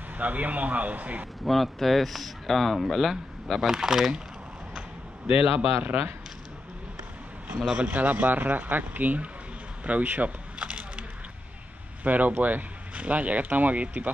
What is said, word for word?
Está bien mojado, sí. Bueno, esta es, um, ¿verdad? La parte de la barra. Como la parte de la barra aquí. Pro Shop. Pero pues, ya que estamos aquí, estoy